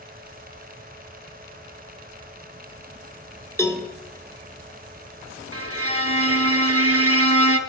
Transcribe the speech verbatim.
(no speech)